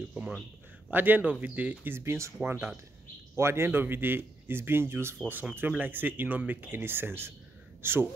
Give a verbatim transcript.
command. At the end of the day, it's being squandered, or at the end of the day, it's being used for something like say it not make any sense. So